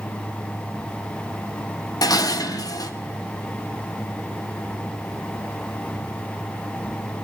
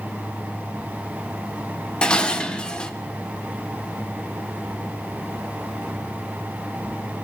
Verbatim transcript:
(no speech)